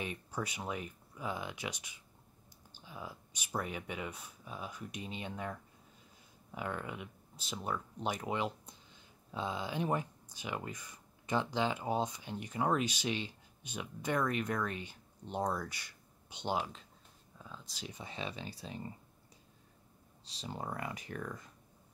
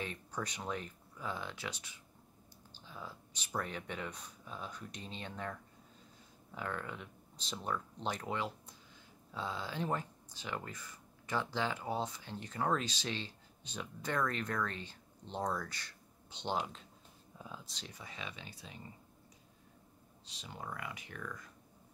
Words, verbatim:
I personally uh, just uh, spray a bit of uh, Houdini in there, or a similar light oil. Uh, anyway, so we've got that off, and you can already see this is a very, very large plug. Uh, let's see if I have anything similar around here.